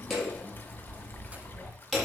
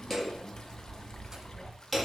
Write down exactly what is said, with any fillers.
(no speech)